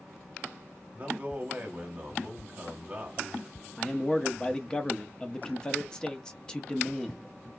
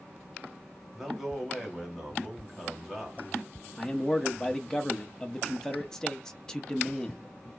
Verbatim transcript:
They'll go away when the moon comes up. I am ordered by the government of the Confederate States to demand